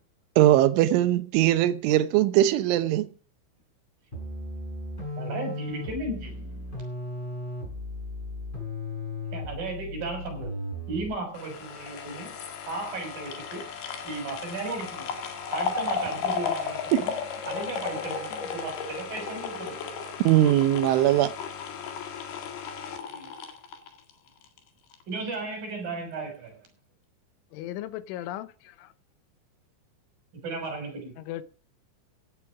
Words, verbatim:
ഓ അപ്പൊ ഇത് തീർ തീർക്ക ഉദ്ദേശമില്ലല്ലേ? ജീവിക്കണ്ടേ എനിക്ക്. അതായത് ഇതാണ് സംഭവം. ഈ മാസം വെച്ചിട്ട് ആ പൈസ വെച്ചിട്ട് ഈ മാസം ഞാൻ കൊടുക്കുന്നു. അടുത്ത മാസം അടുത്ത അതിന്റെ പൈസ വെച്ചിട്ട് ഒരു മാസത്തിന് പൈസ കൊടുക്കുന്നു. നല്ലതാ. ഏതിനെ പറ്റിയാടാ ഇപ്പൊ ഞാൻ പറയുന്നത്?